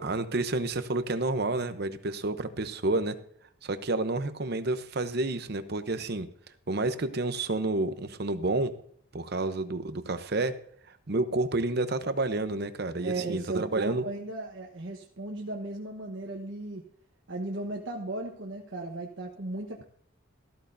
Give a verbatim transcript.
A nutricionista falou que é normal, né? Vai de pessoa para pessoa, né? Só que ela não recomenda fazer isso, né? Porque assim, por mais que eu tenha um sono, um sono bom por causa do, do café, o meu corpo ele ainda tá trabalhando, né, cara? E assim, É, ele tá seu corpo trabalhando. ainda é, responde da mesma maneira ali a nível metabólico, né, cara? Vai estar com muita